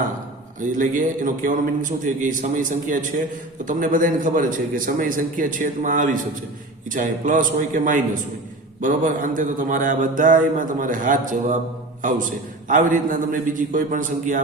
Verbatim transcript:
એટલે કે એનો કહેવાનો મીનિંગ શું થયું કે સમય સંખ્યા છે તો તમને બધાને ખબર છે કે સમય સંખ્યા છેદમાં આવી શકશે, ચાહે પ્લસ હોય કે માઇનસ હોય, બરોબર. અંતે તો તમારે આ બધામાં તમારે હાથ જવાબ આવશે. આવી રીતના તમને બીજી કોઈ પણ સંખ્યા